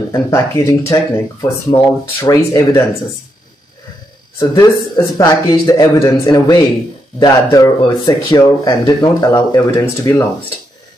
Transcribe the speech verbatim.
and packaging technique for small trace evidences. So this is package the evidence in a way that they were secure and did not allow evidence to be lost.